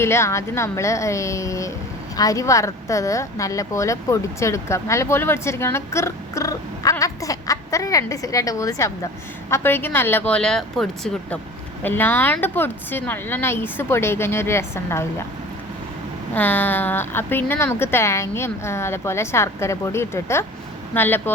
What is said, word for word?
ഇതിൽ ആദ്യം നമ്മൾ അരി വറുത്തത് നല്ലപോലെ പൊടിച്ചെടുക്കാം. നല്ലപോലെ പൊടിച്ചെടുക്കുകയാണ് കിർ കിർ അങ്ങനത്തെ അത്ര രണ്ട് രണ്ട് മൂന്ന് ശബ്ദം. അപ്പോഴേക്കും നല്ലപോലെ പൊടിച്ച് കിട്ടും. വല്ലാണ്ട് പൊടിച്ച് നല്ല നൈസ് പൊടിയായി കഴിഞ്ഞാൽ ഒരു രസം ഉണ്ടാവില്ല. പിന്നെ നമുക്ക് തേങ്ങയും അതേപോലെ ശർക്കര പൊടി ഇട്ടിട്ട് നല്ലപോലെ